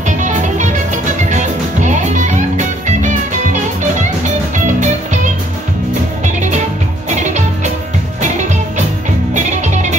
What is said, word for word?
(no speech)